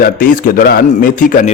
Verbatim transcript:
दो हज़ार तेईस के दौरान मेथी का